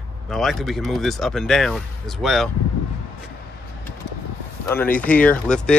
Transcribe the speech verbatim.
Now, I like that we can move this up and down as well. Underneath here, lift this.